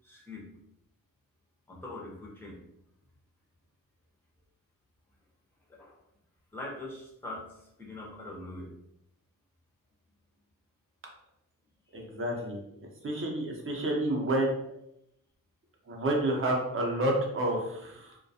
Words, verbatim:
Sleep on top of the food chain. Life just starts speeding up out of nowhere. Exactly. Especially especially when when you have a lot of